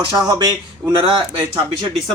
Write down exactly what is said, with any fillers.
বসা হবে, ওনারা ছাব্বিশে ডিসেম্বর